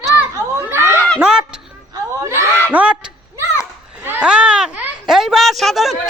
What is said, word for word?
not not হ্যাঁ এইবার সাধারণ